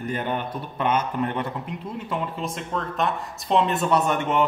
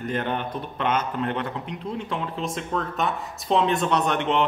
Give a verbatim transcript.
Ele era todo prata, mas agora tá com pintura, então na hora que você cortar, se for uma mesa vazada igual